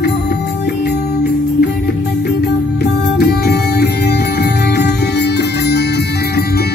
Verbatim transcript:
(no speech)